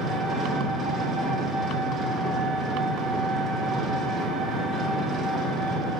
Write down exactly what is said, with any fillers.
(no speech)